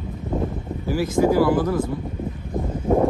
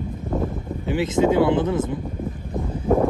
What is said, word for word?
Demek istediğimi anladınız mı?